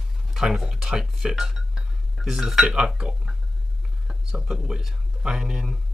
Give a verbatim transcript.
kind of a tight fit. This is the fit I've got. So I put the weight iron in.